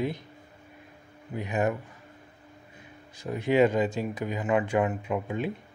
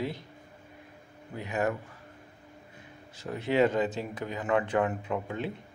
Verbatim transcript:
we have, so here I think we have not joined properly.